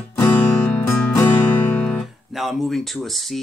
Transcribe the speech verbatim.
Now I'm moving to a C